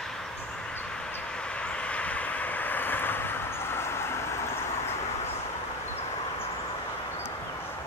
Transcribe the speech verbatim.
(no speech)